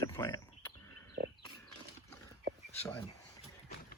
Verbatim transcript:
plant. So I